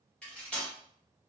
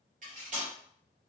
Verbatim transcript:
(no speech)